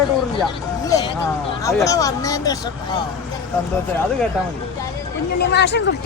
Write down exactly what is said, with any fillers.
ടൂറില്ല. സന്തോഷം, അത് കേട്ടാ മതി.